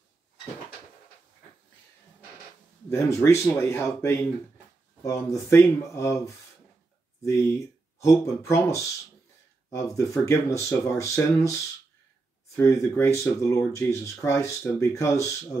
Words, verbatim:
The hymns recently have been on the theme of the hope and promise of the forgiveness of our sins through the grace of the Lord Jesus Christ. And because of